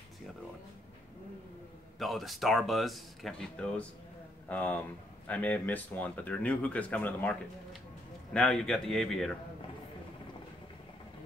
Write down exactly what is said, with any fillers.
What's the other one? Oh, the Star Buzz. Can't beat those. Um, I may have missed one, but there are new hookahs coming to the market. Now you've got the Aviator.